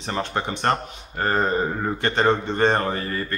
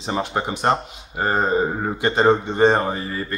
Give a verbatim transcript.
Ça marche pas comme ça. Euh, le catalogue de verre il est